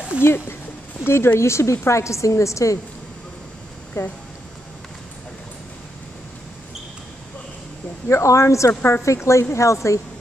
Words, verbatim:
You, Deidre, you should be practicing this too. Okay. Yeah. Your arms are perfectly healthy.